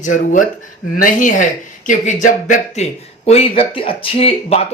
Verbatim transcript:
जरूरत नहीं है, क्योंकि जब व्यक्ति कोई व्यक्ति अच्छी बातों